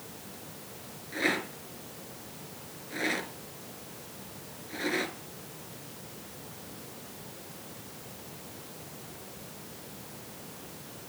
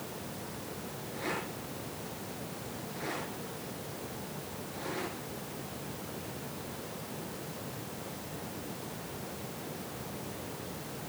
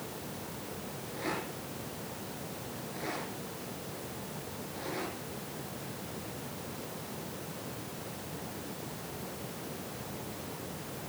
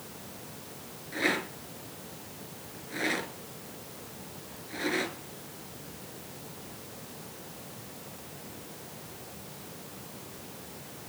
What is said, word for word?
(no speech)